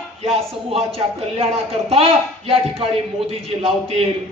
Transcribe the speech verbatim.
या समूहाच्या कल्याणाकरता या ठिकाणी मोदीजी लावतील।